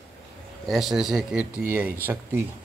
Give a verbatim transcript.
S S A के T I शक्ति।